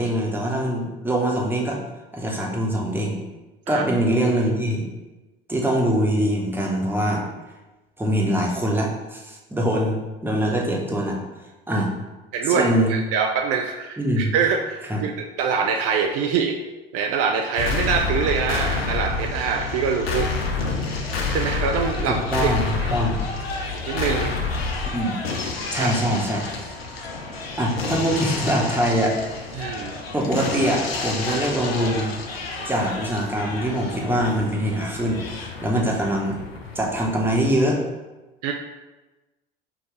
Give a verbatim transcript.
เด้งเลยแต่ว่าถ้ามันลงมาสองเด้งก็อาจจะขาดทุนสองเด้งก็เป็นอีกเรื่องหนึ่งที่ที่ต้องดูดีๆเหมือนกันเพราะว่าผมเห็นหลายคนละโดนโดนแล้วก็เจ็บตัวนะอ่าเห็นด้วยเดี๋ยวแป๊บนึงคือตลาดในไทยอ่ะพี่แหมตลาดในไทยไม่น่าซื้อเลยนะตลาด เอส อาร์ พี่ก็รู้ใช่ไหมเราต้องหลับต้องต้องนิดนึงใช่ใช่ใช่อ่ะถ้าพูดถึงตลาดไทยอ่ะปกติอ่ะผมจะเลือกลงทุนจากอุตสาหกรรมที่ผมคิดว่ามันเป็นขาขึ้นแล้วมันจะกำลังจะทำกำไรได้เยอะ